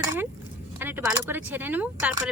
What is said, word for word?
দেখেন, একটু ভালো করে ছেড়ে নেব, তারপরে